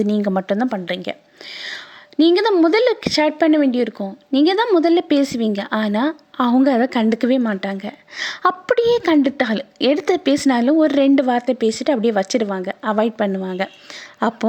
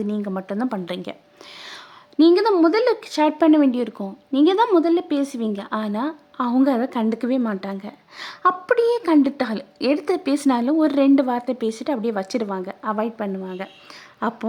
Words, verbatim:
நீங்கள் மட்டும்தான் பண்ணுறீங்க. நீங்கள் தான் முதல்ல ஸ்டார்ட் பண்ண வேண்டியிருக்கும். நீங்கள் தான் முதல்ல பேசுவீங்க. ஆனால் அவங்க அதை கண்டுக்கவே மாட்டாங்க. அப்படியே கண்டுட்டாலும் எடுத்து பேசினாலும் ஒரு ரெண்டு வார்த்தை பேசிட்டு அப்படியே வச்சிடுவாங்க, அவாய்ட் பண்ணுவாங்க. அப்போ